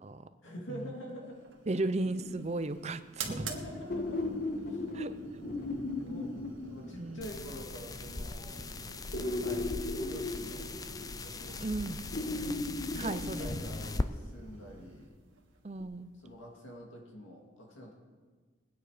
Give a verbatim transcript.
ベルリンすごい良かった。ちっちゃい頃からその、うん、はい、そうです。住んだり、うん、その学生の時も学生の時